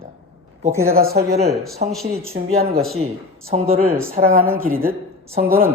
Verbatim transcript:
목회자가 설교를 성실히 준비하는 것이 성도를 사랑하는 길이듯 성도는